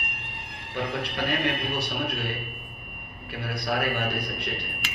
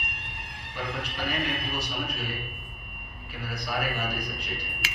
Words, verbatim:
पर बचपने में भी वो समझ गए कि मेरे सारे वादे सच्चे थे।